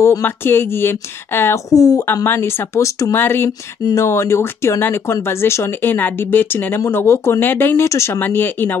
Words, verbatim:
makegie uh, who a man is supposed to marry no ni gukiona ni conversation in a debate nene muno guku nenda-ini tucamanie ina